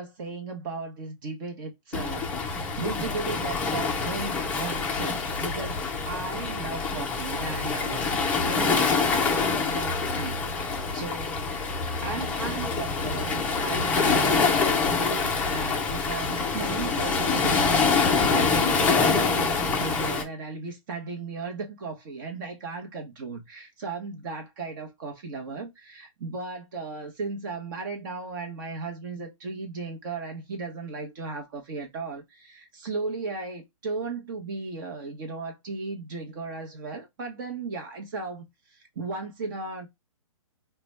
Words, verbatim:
saying about this debate, it's uh, good debate that we are going to have because I love coffee and I love tea. So I'm unlike others. I love and I'll be standing near the coffee and I can't control. So I'm that kind of coffee lover. But uh, since I'm married now and my husband's a tea drinker and he doesn't like to have coffee at all, slowly I turned to be, uh, you know, a tea drinker as well. But then, yeah, it's a once in a